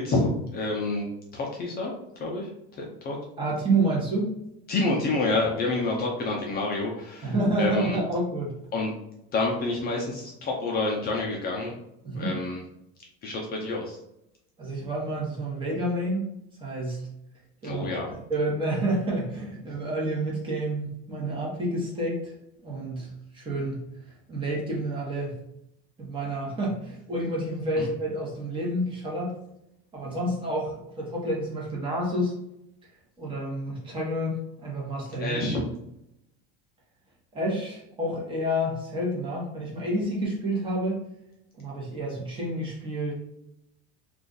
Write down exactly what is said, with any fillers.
Ähm, Todd hieß er, glaube ich. T Todd. Ah, Timo meinst du? Timo, Timo, ja. Wir haben ihn immer Todd genannt wegen Mario. Ähm, Auch gut. und damit bin ich meistens Top oder in Jungle gegangen. Mhm. Ähm, wie schaut's bei dir aus? Also ich war immer so ein Vega-Main. Das heißt, ich habe Oh auch ja. schön im Early- und Mid-Game meine A P gestackt und schön im Late-Game dann alle mit meiner ultimativen Fähigkeit aus dem Leben geschallert. Aber ansonsten auch auf der Top-Lane zum Beispiel Nasus oder im Jungle einfach Master Yi. Ash. Ash auch eher seltener. Wenn ich mal A D C gespielt habe, dann habe ich eher so Jhin gespielt